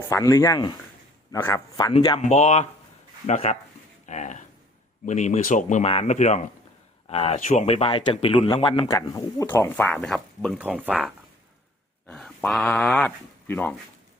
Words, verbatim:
ฝันหรือยังนะครับฝันย่ำบอนะครับอ่ามือนี้มือโศกมือหมานนะพี่น้องอ่าช่วงบ่ายๆจังไปรุ่นรางวัลน้ำกันโอ้ทองฟ้าไหมครับเบิ่งทองฟ้าปาดพี่น้อง